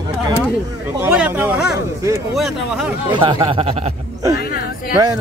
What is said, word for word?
Okay. Pues voy a trabajar, pues voy a trabajar. Bueno.